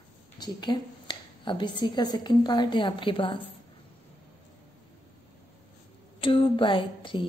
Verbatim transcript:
ठीक है, अब इसी का सेकंड पार्ट है आपके पास। Two by three